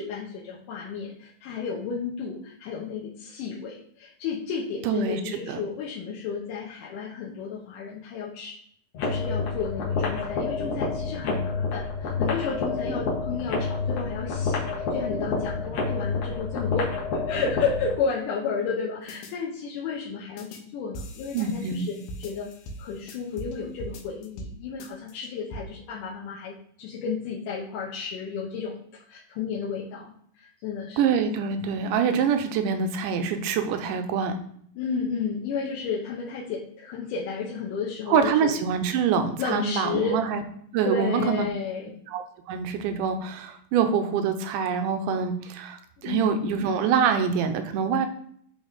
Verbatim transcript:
伴随着画面，它还有温度，还有那个气味。这这点真的对，是的。是我为什么说在海外很多的华人他要吃，就是要做那个中餐，因为中餐其实很麻烦，很多时候中餐要烹要炒，最后还要洗，就像你刚刚讲的，哇，做完了之后这么多锅碗瓢盆儿的，对吧？但是其实为什么还要去做呢？因为大家就嗯是觉得很舒服，就会有这个回忆，因为好像吃这个菜就是爸爸妈妈还就是跟自己在一块儿吃，有这种童年的味道，真的是。对对对，而且真的是这边的菜也是吃不太惯，嗯嗯，因为就是他们太简很简单，而且很多的时候或者他们喜就是欢吃冷冷餐吧，我们食，还对，我们可能比对，较喜欢吃这种热乎乎的菜，然后很很有有种辣一点的，可能外